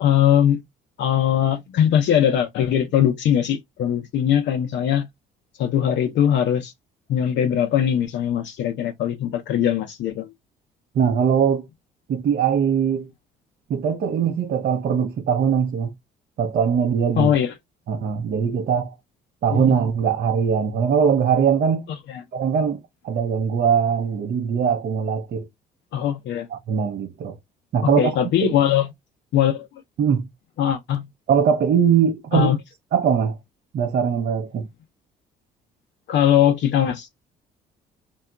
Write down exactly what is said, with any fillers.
Um, uh, kan pasti ada target produksi nggak sih? Produksinya kayak misalnya satu hari itu harus nyampe berapa nih misalnya Mas, kira-kira kali tempat kerja Mas gitu. Nah, kalau K P I kita tuh ini sih total produksi tahunan sih, totalnya dia. Oh iya. Uh-huh. Jadi kita tahunan, nggak hmm. harian. Karena kalau lebih harian kan, okay. kadang kan ada gangguan, jadi dia akumulatif. Oh, oke. Okay. Tahunan gitu. Nah, kalau okay, tapi walau walau hmm. uh, kalau K P I uh, apa Mas dasarnya berarti? Kalau kita Mas,